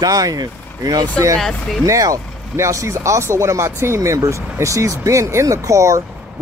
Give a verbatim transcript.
dying. You know it's what I'm so saying? Nasty. Now, now she's also one of my team members, and she's been in the car